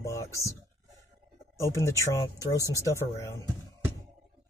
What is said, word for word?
box, open the trunk, throw some stuff around.